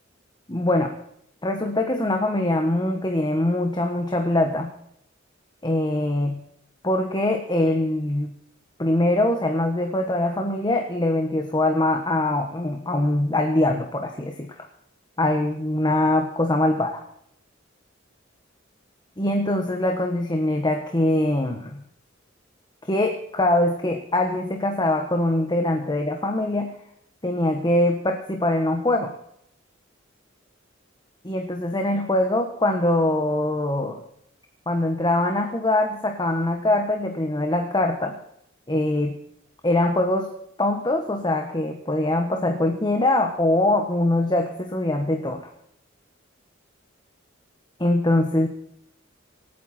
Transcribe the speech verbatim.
Bueno, resulta que es una familia mu- que tiene mucha, mucha plata. eh, Porque el primero, o sea, el más viejo de toda la familia, le vendió su alma a un- a un- al diablo, por así decirlo, a una cosa malvada. Y entonces la condición era que, que cada vez que alguien se casaba con un integrante de la familia, tenía que participar en un juego. Y entonces en el juego, cuando, cuando entraban a jugar, sacaban una carta y dependiendo de la carta, eh, eran juegos tontos, o sea, que podían pasar cualquiera, o unos ya que se subían de tono. Entonces,